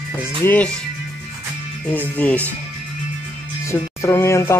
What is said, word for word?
здесь и здесь. С инструментом